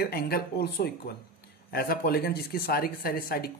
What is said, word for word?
Angle also equal. ऐसा polygon जिसकी सारी की सारी साइड